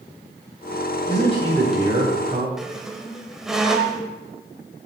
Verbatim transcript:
Isn't he the deer?